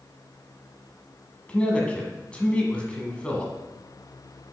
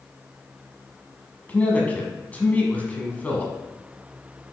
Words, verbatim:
Connecticut to meet with King Philip.